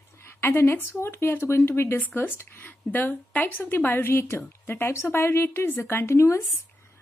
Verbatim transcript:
And the next what we have to going to be discussed, the types of the bioreactor. The types of bioreactor is the continuous,